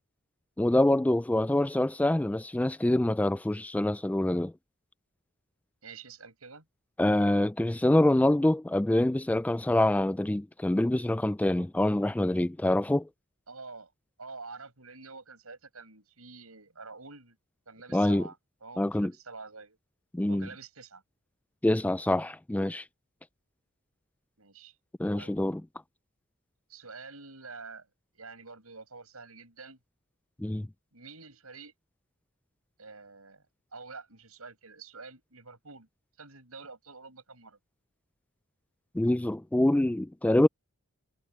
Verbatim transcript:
وده برضه يعتبر سؤال سهل، بس في ناس كتير ما تعرفوش السؤال اللي هسأله لك ده. ماشي، اسأل كده. آه كريستيانو رونالدو قبل ما يلبس رقم سبعة مع مدريد كان بيلبس رقم تاني أول ما راح مدريد، تعرفه؟ اه اه اعرفه، لان هو كان ساعتها كان في راؤول كان لابس أيوة. سبعة، فهو أنا كان كنت. لابس سبعة زيه. هو كان مم. لابس تسعة. تسعة صح، ماشي. ماشي. ماشي دورك. سؤال آه، يعني برضو يعتبر سهل جدا. مم. مين الفريق آه او لا، مش السؤال كده، السؤال ليفربول خدت الدوري ابطال اوروبا كام مرة؟ ليفربول تقريبا